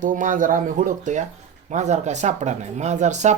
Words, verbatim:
तो मांजर आम्ही हुडकतो या, मांजर काय सापडा नाही. मांजर साप